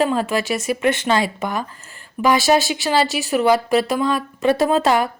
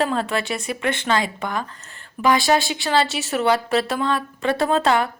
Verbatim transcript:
महत्त्वाचे असे प्रश्न आहेत पहा. भाषा शिक्षणाची सुरुवात प्रथम प्रथमतः